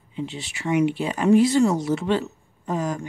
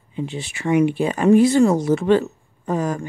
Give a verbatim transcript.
and just trying to get, I'm using a little bit um,